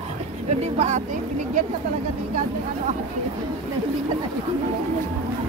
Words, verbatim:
Hindi ba ate, binigyan ka talaga ni Kat ng ano ate, na hindi ka na